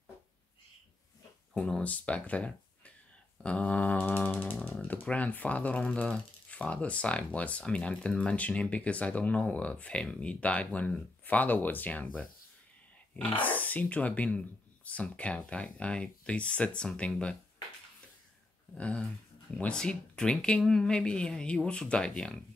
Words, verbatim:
Who knows back there? Uh, the grandfather on the father's side was, I mean, I didn't mention him because I don't know of him. He died when father was young, but he seemed to have been some character. I, I they said something, but uh, was he drinking? Maybe he also died young.